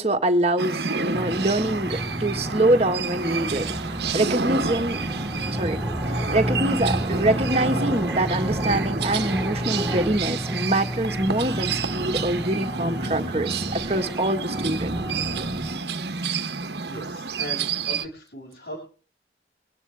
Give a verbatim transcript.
also allows, you know, learning to slow down when needed. Recognition, sorry, recognize, recognizing that understanding and emotional readiness matters more than speed or uniform progress across all the students. Yes, and public schools, how